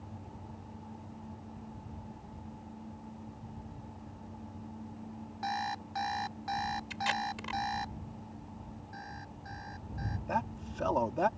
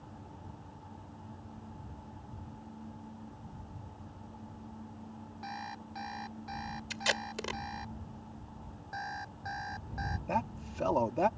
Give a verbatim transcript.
That fellow, that